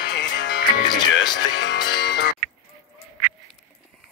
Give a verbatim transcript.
It's just the